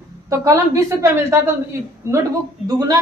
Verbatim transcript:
तो कलम बीस रुपया मिलता तो नोटबुक दुगुना